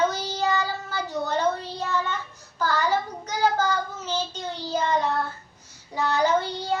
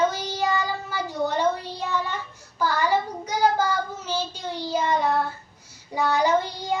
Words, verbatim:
ఉయ్యాలమ్మ జోల ఉయ్యాల పాల బుగ్గల బాబు మేటి ఉయ్యాల లాల ఉయ్యాల